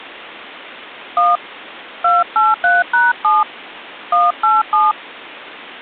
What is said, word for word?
(no speech)